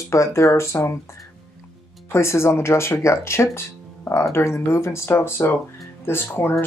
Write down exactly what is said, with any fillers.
but there are some places on the dresser that got chipped uh, during the move and stuff, so this corner